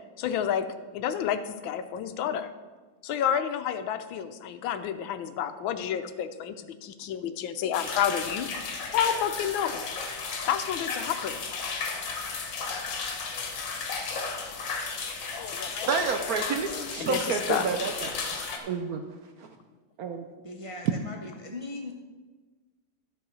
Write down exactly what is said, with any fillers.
So he was like, he doesn't like this guy for his daughter. So you already know how your dad feels, and you can't do it behind his back. What did you expect for him to be kicking with you and say, I'm proud of you? Oh, fucking no. That's not going to happen. Mm-hmm. Um, yeah, the market.